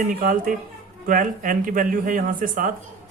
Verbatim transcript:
निकालते twelve, N की value है यहाँ से सात,